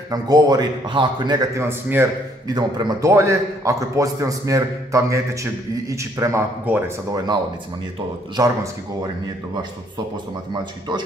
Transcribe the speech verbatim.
nam govori, aha, ako je negativan smjer, idemo prema dolje, ako je pozitivan smjer, ta magneta će ići prema gore, sad ovo je navodnicima, nije to žargonski govorim, nije to baš sto posto matematički točka.